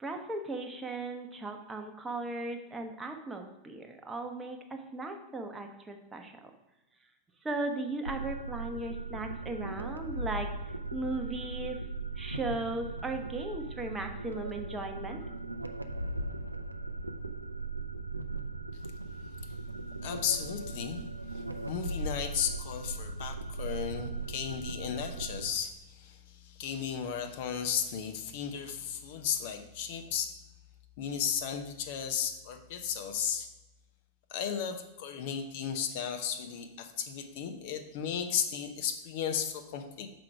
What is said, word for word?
Presentation, cho- um, colors, and atmosphere all make a snack feel extra special. So, do you ever plan your snacks around like movies, shows, or games for maximum enjoyment? Absolutely. Movie nights call for popcorn, candy, and nachos. Gaming marathons need finger foods like chips, mini sandwiches, or pizzas. I love coordinating snacks with the activity. It makes the experience feel complete.